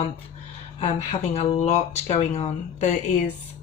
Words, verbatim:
month, um, having a lot going on. There is